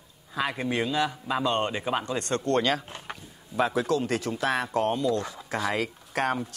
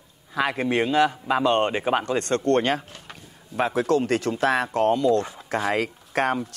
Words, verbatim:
hai cái miếng ba M để các bạn có thể sơ cua nhé. Và cuối cùng thì chúng ta có một cái cam